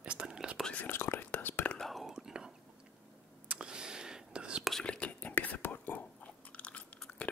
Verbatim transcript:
están en las posiciones correctas, pero la O no. Entonces es posible que empiece por O. Creo